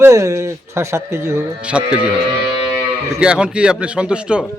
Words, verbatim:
ছয় সাত কেজি হবে। সাত কেজি হবে। এখন কি আপনি সন্তুষ্ট?